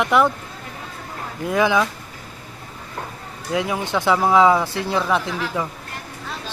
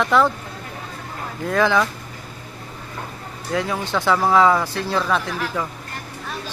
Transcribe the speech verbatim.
Shoutout. Yan, oh. Yan yung isa sa mga senior natin dito.